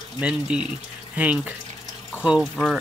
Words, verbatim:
Mindy, Hank, Clover,